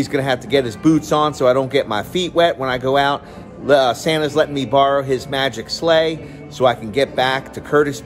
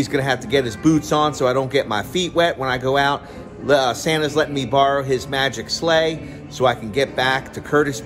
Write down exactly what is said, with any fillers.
He's gonna have to get his boots on so I don't get my feet wet when I go out. Uh, Santa's letting me borrow his magic sleigh so I can get back to Curtis